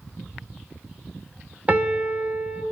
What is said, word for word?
(no speech)